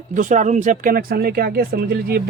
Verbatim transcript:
दूसरा रूम से आप कनेक्शन लेके आ गए, समझ लीजिए